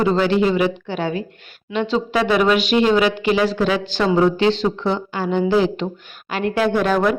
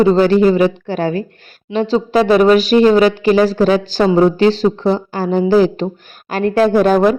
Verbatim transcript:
गुरुवारी हे व्रत करावे. न चुकता दरवर्षी हे व्रत केल्यास घरात समृद्धी, सुख, आनंद येतो आणि त्या घरावर